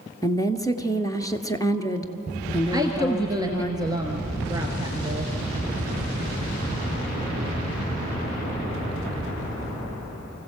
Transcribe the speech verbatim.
And then Sir Kay lashed at Sir Andred. I told you to let hands alone. Grab Candle.